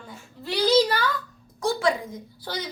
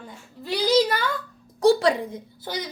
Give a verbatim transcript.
வில்லினா கூப்பிடுறது. ஸோ இது